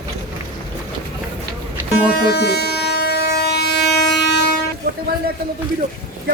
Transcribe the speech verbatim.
করতে পারলে একটা নতুন ভিডিও